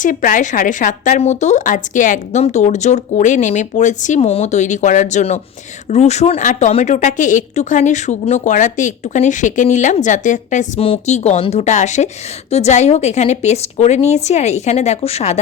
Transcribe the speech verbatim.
প্রায় সাড়ে সাতটার মতো আজকে একদম তোড়জোড় করে নেমে পড়েছি মোমো তৈরি করার জন্য। রসুন আর টমেটোটাকে একটুখানি শুকনো কড়াতে একটুখানি সেঁকে নিলাম যাতে একটা স্মোকি গন্ধটা আসে। তো যাই হোক এখানে পেস্ট করে নিয়েছি। আর এখানে দেখো সাদা